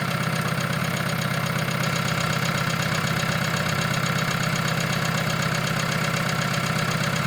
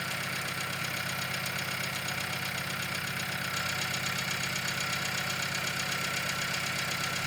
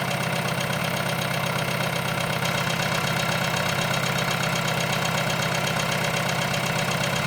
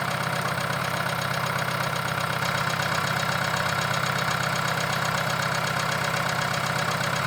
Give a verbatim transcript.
(no speech)